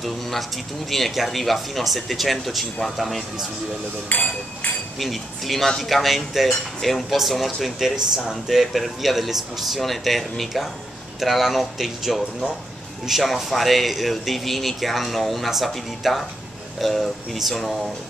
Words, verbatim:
un'altitudine che arriva fino a settecentocinquanta metri sul livello del mare, quindi climaticamente è un posto molto interessante per via dell'escursione termica tra la notte e il giorno. Riusciamo a fare eh, dei vini che hanno una sapidità, eh, quindi sono